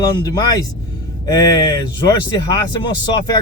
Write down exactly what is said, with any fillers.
Falando demais, é, Jorge C. Hasselman sofre